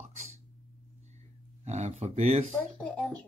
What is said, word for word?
Uh, for this,